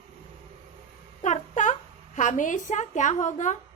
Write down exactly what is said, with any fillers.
कर्ता हमेशा क्या होगा,